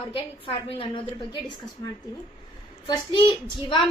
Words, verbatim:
Organic farming ಅನ್ನೋದ್ರ ಬಗ್ಗೆ discuss ಮಾಡ್ತೀನಿ. ಫಸ್ಟ್ಲಿ ಜೀವಾಮೃತ